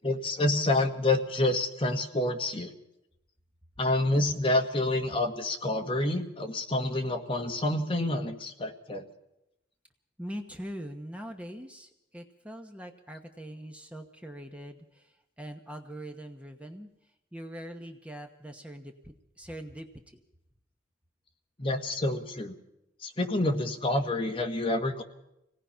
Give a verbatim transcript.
It's a scent that just transports you. I miss that feeling of discovery, of stumbling upon something unexpected. Me too. Nowadays, it feels like everything is so curated and algorithm driven. You rarely get the serendip- serendipity. That's so true. Speaking of discovery, have you ever